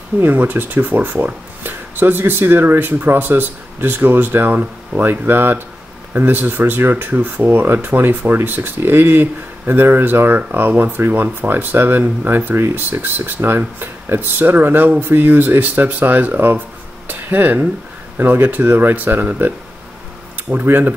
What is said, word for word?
which is two four four. So as you can see, the iteration process just goes down like that, and this is for zero, two, four, uh, twenty, forty, sixty, eighty, and there is our uh, one three one five seven, nine three six six nine, et cetera. Now if we use a step size of ten, and I'll get to the right side in a bit, what we end up